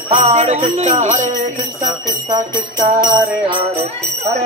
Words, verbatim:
Hare Krishna, Hare Krishna, Krishna Krishna, Hare Hare, Hare